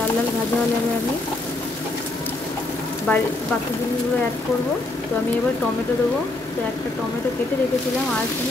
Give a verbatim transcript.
লাল লাল ভাজা হলে আমি বাকি জিনিসগুলো অ্যাড করব। তো আমি এবার টমেটো দেবো। তো একটা টমেটো কেটে রেখেছিলাম আর